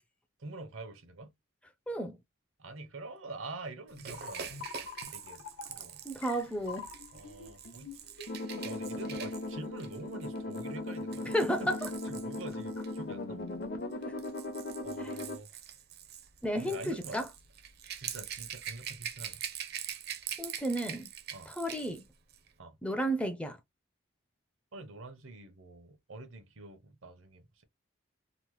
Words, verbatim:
동물원 받아볼 수 있는 거야? 응. 아니 그러면 아 이러면 되게 되게 바보. 어, 뭐, 근데 우리한테 질문을 너무 많이 해서 오기로 헷갈리는 거야. 지금 뭐가 지금 기억이 안 나. 어, 내가 힌트 줄까? 진짜 진짜 강력한 힌트나. 힌트는 어. 털이 어. 노란색이야. 털이 노란색이고 어릴 땐 귀여우고 나중에 무슨